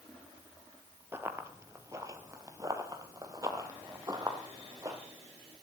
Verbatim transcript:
(no speech)